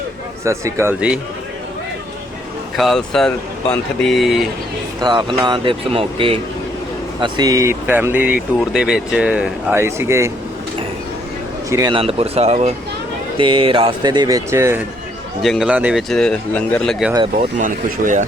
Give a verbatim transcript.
ਸਤਿ ਸ਼੍ਰੀ ਅਕਾਲ ਜੀ। ਖਾਲਸਾ ਪੰਥ ਦੀ ਸਥਾਪਨਾ ਦਿਵਸ ਮੌਕੇ ਅਸੀਂ ਫੈਮਿਲੀ ਟੂਰ ਦੇ ਵਿੱਚ ਆਏ ਸੀਗੇ ਸ਼੍ਰੀ ਅਨੰਦਪੁਰ ਸਾਹਿਬ, ਤੇ ਰਾਸਤੇ ਦੇ ਵਿੱਚ ਜੰਗਲਾਂ ਦੇ ਵਿੱਚ ਲੰਗਰ ਲੱਗਿਆ ਹੋਇਆ, ਬਹੁਤ ਮਨ ਖੁਸ਼ ਹੋਇਆ।